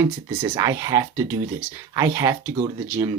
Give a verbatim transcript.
mindset that says, I have to do this. I have to go to the gym